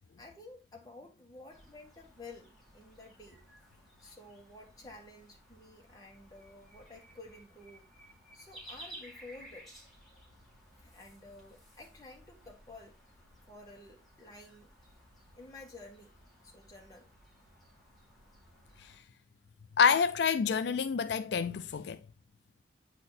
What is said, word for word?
I think about what went well in the day. So, what challenged me and uh, what I could improve. So, are before bed. And uh, I trying to couple for a line in my journey. So, journal. I have tried journaling, but I tend to forget.